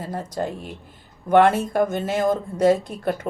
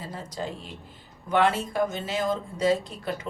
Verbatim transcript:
रहना चाहिए। वाणी का विनय और हृदय की कठोर